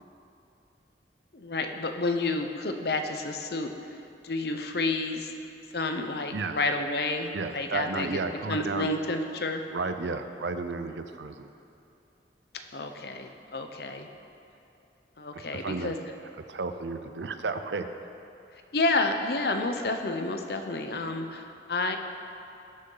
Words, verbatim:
Right, but when you cook batches of soup, do you freeze some, like, Yes. right away, Yeah, like, that after night, yeah, it cool it becomes down, room temperature? right, yeah, right in there and it gets frozen. Okay, okay, I okay, find that because that's healthier to do it that way. Yeah, yeah, most definitely, most definitely, um, I